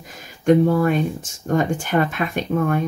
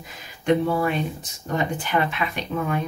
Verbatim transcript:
the mind, like the telepathic mind.